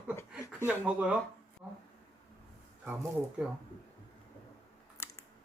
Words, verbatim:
그냥 먹어요. 자, 먹어볼게요.